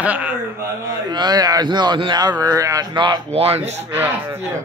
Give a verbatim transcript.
Never in my life. Uh, no, never. Uh, not once. I asked you.